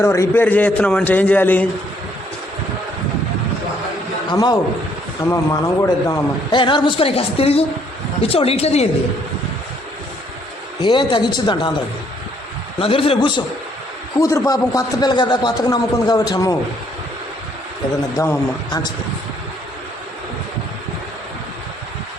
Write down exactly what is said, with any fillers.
repair చేస్తున్నాం అంటే ఏం చేయాలి అమ్మ అమ్మ మనం కూడా ఇద్దామమ్మా ఏ ఎవరు మూసుకొని అసలు తెలీదు ఇచ్చోళ్ళు ఇట్లా తీయండి ఏం తగ్గించుద్దంట అందరికి నా తెలుసులే కూర్చో కూతురు పాపం కొత్త పిల్ల కదా కొత్తగా నమ్ముకుంది కాబట్టి అమ్మ ఏదైనా ఇద్దామమ్మా అంచదు